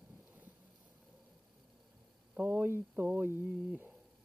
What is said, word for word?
遠い遠い